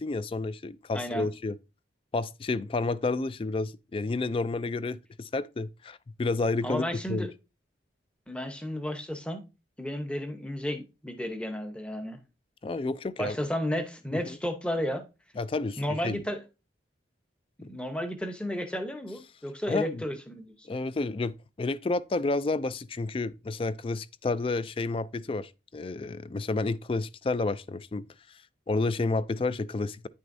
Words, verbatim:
gittin ya sonra işte kaslar Aynen. alışıyor. Bas, şey parmaklarda da işte biraz yani yine normale göre sert de biraz ayrı Ama ben kalınca şey olur. şimdi ben şimdi başlasam ki benim derim ince bir deri genelde yani. Ha yok yok ya. Başlasam net Hı net hı. stoplar ya. Ya tabii su- Normal şey. gitar normal gitar için de geçerli mi bu? Yoksa Ha, elektro için mi diyorsun? evet, evet. Yok. Elektro hatta biraz daha basit çünkü mesela klasik gitarda şey muhabbeti var. Ee, mesela ben ilk klasik gitarla başlamıştım. Orada da şey muhabbeti var işte klasik